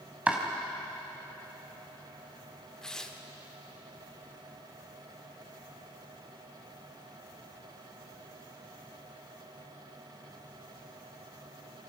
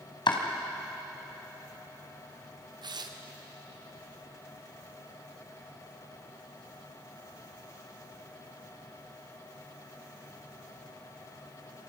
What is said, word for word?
(no speech)